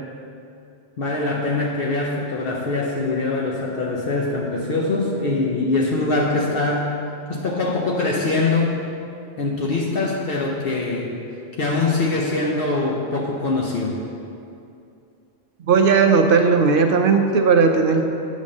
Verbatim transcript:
Vale la pena que veas fotografías y video de los atardeceres tan preciosos, y, y es un lugar que está pues, poco a poco creciendo en turistas, pero que, que aún sigue siendo poco conocido. Voy a anotarlo inmediatamente para tener